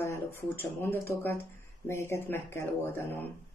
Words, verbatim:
Találok furcsa mondatokat, melyeket meg kell oldanom.